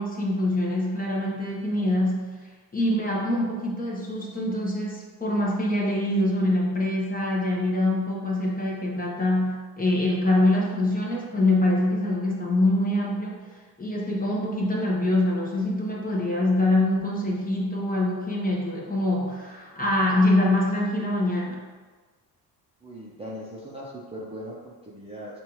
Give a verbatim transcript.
sin funciones claramente definidas y me da como un poquito de susto. Entonces, por más que ya he leído sobre la empresa, ya he mirado un poco acerca de qué trata eh, el cargo y las funciones, pues me parece que es algo que está muy, muy amplio y estoy como un poquito nerviosa. No sé si tú me podrías dar algún consejito o algo que me ayude como a llegar más tranquila mañana. Uy, dale, esa es una súper buena oportunidad.